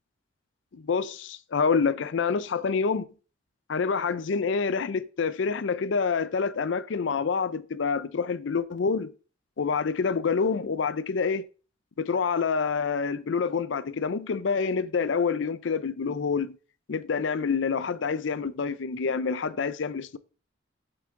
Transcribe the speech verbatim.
بص هقول لك، احنا هنصحى تاني يوم، هنبقى حاجزين ايه رحلة، في رحلة كده ثلاث أماكن مع بعض، بتبقى بتروح البلو هول، وبعد كده أبو جالوم، وبعد كده ايه بتروح على البلو لاجون. بعد كده ممكن بقى ايه نبدأ الأول اليوم كده بالبلو هول، نبدأ نعمل، لو حد عايز يعمل دايفنج يعمل، حد عايز يعمل سنو.